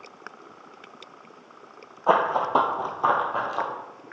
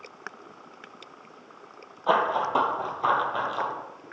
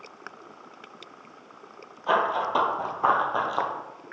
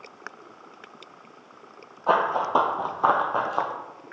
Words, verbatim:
(no speech)